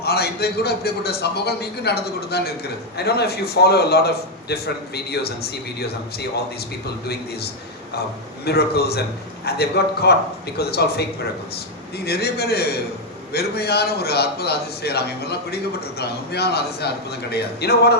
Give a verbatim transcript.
ஆனா இன்றைக்கு கூட இப்படிப்பட்ட சம்பவங்கள் நீங்க நடந்து கொண்டு தான் இருக்கிறது. I don't know if you follow a lot of different videos and see videos and see all these people doing these uh, miracles and and they've got caught because it's all fake miracles. நீங்க நிறைய பேர் வெறுமையான ஒரு அற்புத அதிசயம் செய்றாங்க. இவங்க எல்லாம் பிடிக்கப்பட்டிருக்காங்க. உண்மையான அதிசயம் அற்புதம் கிடையாது. You know what